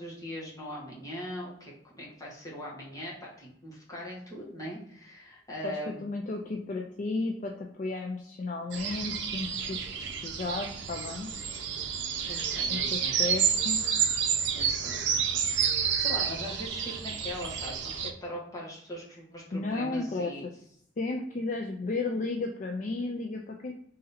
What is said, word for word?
os dias no amanhã, o que é, como é que vai ser o amanhã, pá, tenho que me focar em tudo, né? Sabes que eu também estou aqui para ti, para te apoiar emocionalmente, sempre que tu precisares, está bem? Nesse aspecto. Sei lá, mas às vezes fico naquela, sabes? Não sei estar a ocupar as pessoas com os meus problemas. Não interessa, e... sempre quiseres beber, liga para mim, liga para quem